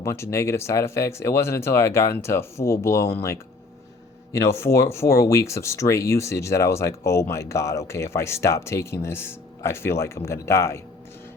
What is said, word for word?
a bunch of negative side effects. It wasn't until I got into full-blown, like, you know, four four weeks of straight usage that I was like, oh my God, okay, if I stop taking this, I feel like I'm gonna die.